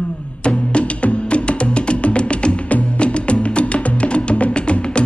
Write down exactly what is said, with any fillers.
(no speech)